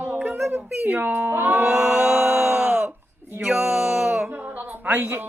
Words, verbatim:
그만 뽀삐. 야. 야. 아 이게